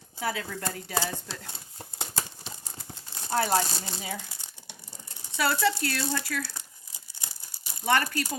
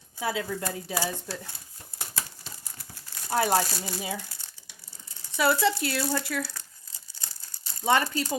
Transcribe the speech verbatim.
Not everybody does, but I like them in there. So it's up to you what you're... A lot of people